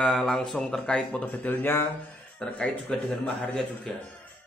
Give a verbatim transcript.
langsung terkait foto detailnya, terkait juga dengan maharnya juga.